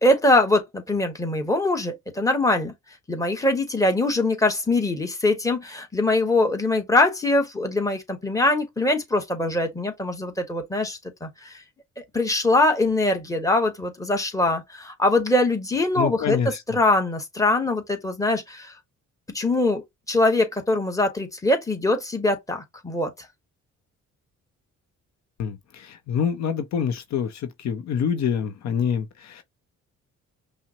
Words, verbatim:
Это вот, например, для моего мужа это нормально. Для моих родителей, они уже, мне кажется, смирились с этим. Для моего для моих братьев, для моих там племянников племянница просто обожает меня, потому что за вот это вот, знаешь, вот это, э, пришла энергия, да, вот вот зашла. А вот для людей Ну, новых это конечно. странно. Странно вот это вот, знаешь, почему человек, которому за тридцать лет, ведет себя так. Вот. М. Ну, надо помнить, что всё-таки люди, они